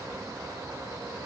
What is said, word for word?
(no speech)